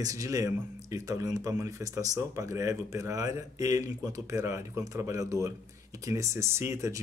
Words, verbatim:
esse dilema. Ele está olhando para a manifestação, para a greve operária, ele enquanto operário, enquanto trabalhador, e que necessita de